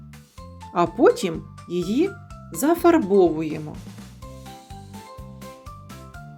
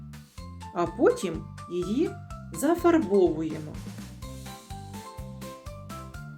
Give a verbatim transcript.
а потім її зафарбовуємо.